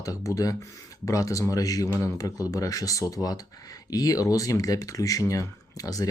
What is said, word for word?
буде брати з мережі. У мене, наприклад, бере шістсот ватт. І роз'єм для підключення зарядки.